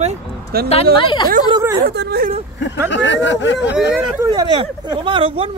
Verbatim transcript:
तन्मय तन्मय तन्मय तन्मय तू यार तुम्हारा फोन